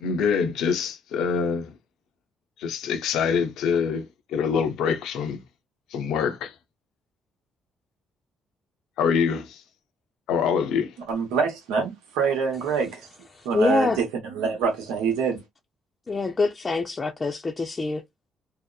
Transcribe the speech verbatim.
I'm good. Just uh just excited to get a little break from from work. How are you? How are all of you? I'm blessed, man. Freda and Greg. Want to Yeah, dip in and let Ruckus know he's in. yeah, good. Thanks, Ruckus. Good to see you.